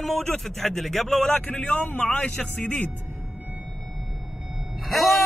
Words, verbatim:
موجود في التحدي اللي قبله، ولكن اليوم معاي شخص جديد.